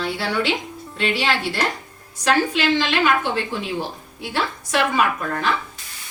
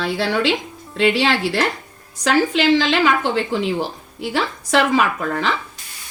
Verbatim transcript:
ಈಗ ನೋಡಿ ರೆಡಿ ಆಗಿದೆ. ಸಣ್ಣ ಫ್ಲೇಮ್ನಲ್ಲೇ ಮಾಡ್ಕೋಬೇಕು ನೀವು. ಈಗ ಸರ್ವ್ ಮಾಡ್ಕೊಳ್ಳೋಣ.